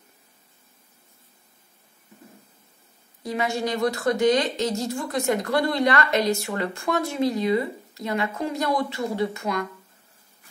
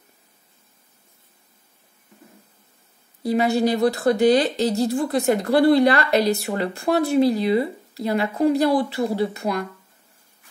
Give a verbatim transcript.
Imaginez votre dé et dites-vous que cette grenouille-là, elle est sur le point du milieu. Il y en a combien autour de points?